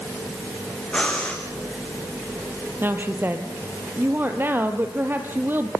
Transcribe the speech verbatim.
Now she said, "You aren't now, but perhaps you will be."